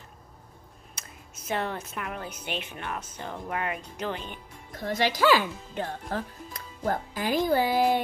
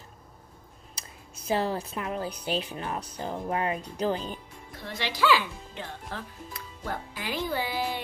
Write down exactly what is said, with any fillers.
So it's not really safe and all, so why are you doing it? Because I can, duh. Well, anyway.